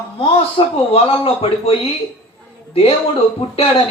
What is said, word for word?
మోసపు వలల్లో పడిపోయి దేవుడు పుట్టాడని